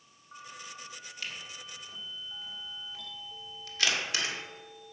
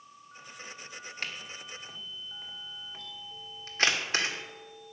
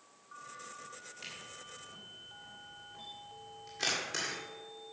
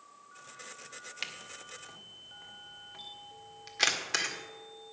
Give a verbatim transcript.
(no speech)